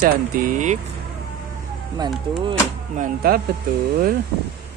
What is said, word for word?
Cantik, mantul, mantap betul.